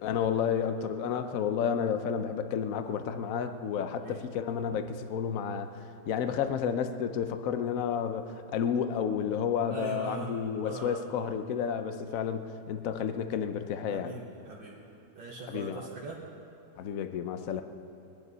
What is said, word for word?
انا والله اكتر انا اكتر والله انا فعلا بحب اتكلم معاك وبرتاح معاك، وحتى في كلام انا بتكسف اقوله مع، يعني بخاف مثلا الناس تفكرني ان انا قلوق او اللي هو ب- ايوه عندي وسواس قهري وكده، بس فعلا انت خليتني اتكلم بارتياحيه يعني. حبيبي حبيبي ماشي يا اخويا، حبيبي يا تصحى معلم. حاجة؟ حبيبي يا كبير، مع السلامه.